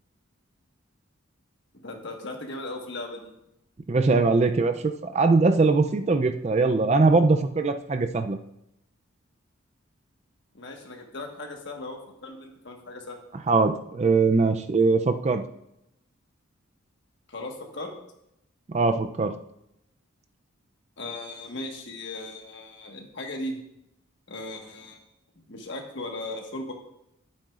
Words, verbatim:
ده انت طلعت جامد قوي في اللعبه دي. يا باشا عيب عليك يا باشا، شوف عدد اسئله بسيطه وجبتها. يلا انا برضه افكر لك في حاجه سهله. ماشي، انا جبت لك حاجه سهله اهو، فكر لي انت كمان في حاجه سهله. حاضر آه ماشي، آه فكرت. خلاص فكرت. اه فكرت. آه ماشي. آه الحاجه دي آه مش اكل ولا شوربه؟